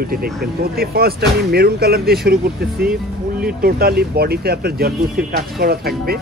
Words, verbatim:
দেখবেন তো অতি ফার্স্ট আমি মেরুন কালার দিয়ে শুরু করতেছি। ফুললি টোটালি বডিতে আপনার জারদৌসির কাজ করা থাকবে।